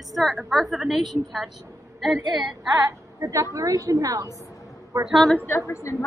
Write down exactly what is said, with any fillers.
start a Birth of a Nation catch than it at the Declaration House, where Thomas Jefferson